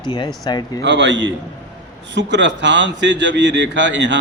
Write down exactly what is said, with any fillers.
है इस साइड के। अब आइए, शुक्र स्थान से जब ये रेखा यहाँ